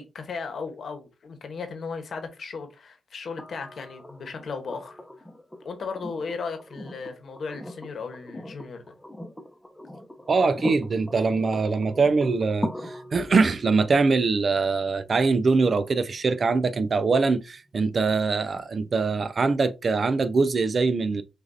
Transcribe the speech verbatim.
كفاءة أو أو إمكانيات إن هو يساعدك في الشغل في الشغل بتاعك يعني بشكل أو بآخر. وأنت برضو إيه رأيك في ال- في موضوع السينيور أو الجونيور ده؟ اه اكيد. انت لما لما تعمل لما تعمل آه، تعين جونيور او كده في الشركه عندك، انت اولا انت انت عندك عندك جزء زي من